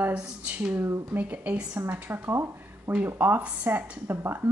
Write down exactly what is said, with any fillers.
was to make it asymmetrical, where you offset the button